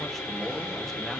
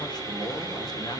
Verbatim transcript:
Much more, much now.